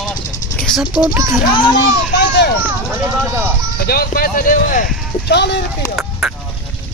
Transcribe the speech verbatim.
Support कर रहा है।